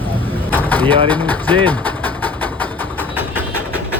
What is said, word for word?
Diğerinin Jen.